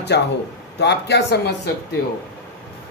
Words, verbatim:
चाहो तो आप क्या समझ सकते हो?